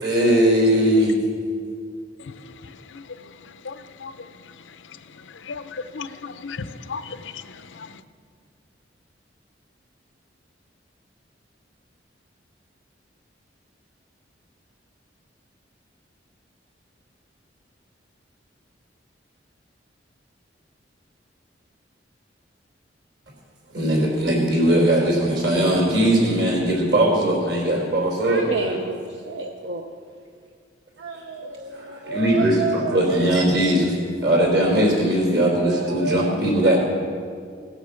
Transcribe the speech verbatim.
E... Nigga, nigga D Will got this one. So I don't tease me, man. Get his balls up, man. You got the balls up. You need to listen to fucking Young Jesus. All that damn Mexican music, y'all can listen to. Jump people got